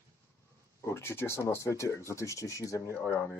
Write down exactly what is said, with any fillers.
Určitě jsou na světě exotičtější země a já nejsem.